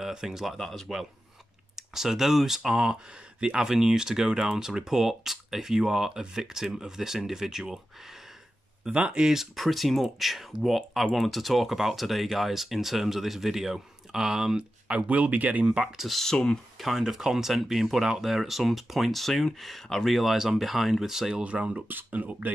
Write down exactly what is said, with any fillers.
uh, things like that as well. So those are the avenues to go down to report if you are a victim of this individual. That is pretty much what I wanted to talk about today, guys, in terms of this video. Um, I will be getting back to some kind of content being put out there at some point soon. I realise I'm behind with sales roundups and updates